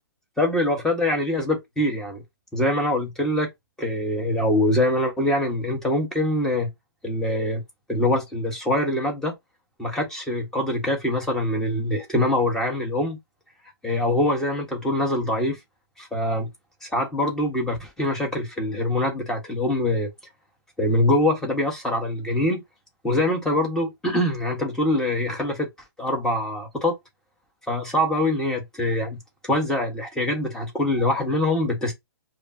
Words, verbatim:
سبب الوفاة ده يعني ليه أسباب كتير يعني، زي ما أنا قُلت لك آآ أو زي ما أنا باقول يعني إن أنت ممكن آه، ال اللي هو الص الصغير اللي مات ده ما خدش قدر كافي مثلًا من الاهتمام أو الرعاية من الأم، آآ أو هو زي ما أنت بتقول نازل ضعيف، فساعات برضه بيبقى في مشاكل في الهرمونات بتاعة الأم آه، من جوّه، فده بيأثّر على الجنين، وزي ما أنت برضه يعني أنت بتقول هي خلّفت أربع قطط، فصعب أوي إن هي ت يعني توزّع الاحتياجات بتاعة كل واحد منهم بالتس